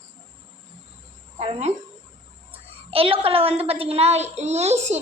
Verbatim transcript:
பாருங்கள் yellow colour வந்து பார்த்திங்கன்னா லில்லி சீட்